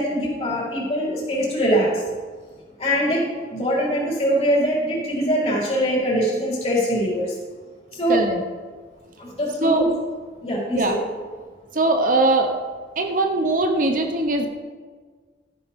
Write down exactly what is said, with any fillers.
give people space to relax. And what I'm trying to say over here is that the trees are natural air conditioners and stress relievers. So Correct. after So, so yeah, please yeah. say. So, uh, and one more major thing is